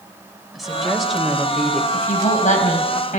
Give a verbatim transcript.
A suggestion of a beating. If you won't let me.